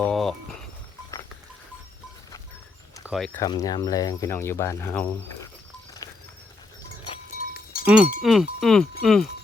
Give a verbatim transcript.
คอยคำยามแรงพี่น้องอยู่บ้านเฮาอืมอืมอืมอืม